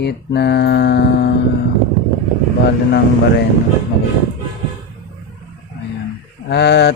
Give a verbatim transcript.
Maliit na bala ng bareno. Maliit. Ayan. At